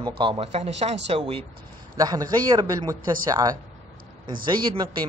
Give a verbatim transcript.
المقاومة. فاحنا شو نسوي؟ راح نغير بالمتسعة، نزيد من قيمة